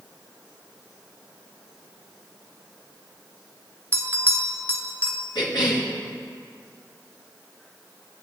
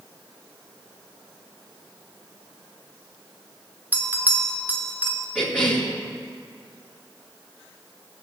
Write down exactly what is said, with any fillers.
(no speech)